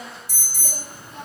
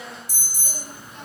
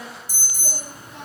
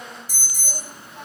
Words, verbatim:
(no speech)